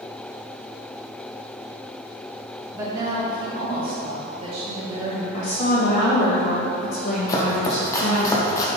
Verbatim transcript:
But now he almost thought that she had better. I saw an hour ago explain why I was surprised.